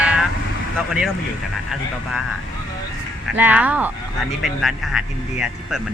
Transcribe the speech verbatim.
เราวันนี้เรามาอยู่กับร้านอาลีบาบาแล้วร้านนี้เป็นร้านอาหารอินเดียที่เปิดมา